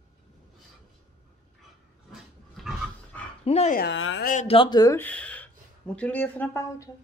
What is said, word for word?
Nou ja, dat dus. Moeten jullie even naar buiten?